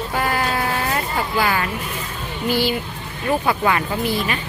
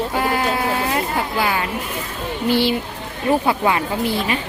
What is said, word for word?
ปลาผักหวานมีลูกผักหวานก็มีนะ